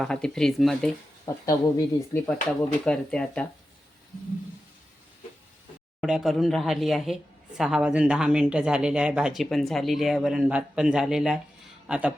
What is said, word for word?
पहा ती फ्रीजमध्ये पत्तागोबी दिसली, पत्तागोबी करते आता. पोळ्या करून राहिली आहे. सहा वाजून दहा मिनटं झालेले आहे. भाजी पण झालेली आहे, वरण भात पण झालेला आहे. आता